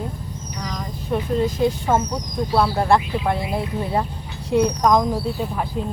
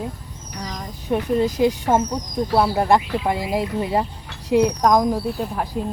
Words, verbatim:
শ্বশুরের শেষ সম্পদটুকু আমরা রাখতে পারি নাই ধইরা, সে তাও নদীতে ভাসিয়ে